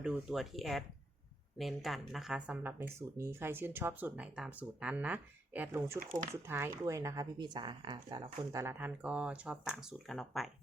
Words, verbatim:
ดูตัวที่แอดเน้นกันนะคะสำหรับในสูตรนี้ใครชื่นชอบสูตรไหนตามสูตรนั้นนะแอดลงชุดโค้งสุดท้ายด้วยนะคะพี่ๆจ๋าแต่ละคนแต่ละท่านก็ชอบต่างสูตรกันออกไป